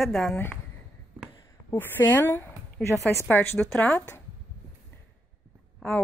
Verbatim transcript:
Dá, né? O feno já faz parte do trato.